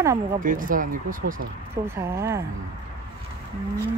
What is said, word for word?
나무가 뭐야? 대두사 아니고 소사. 소사. 음. 음.